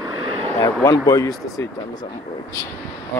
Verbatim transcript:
Like one boy used to say, Jam is a boy.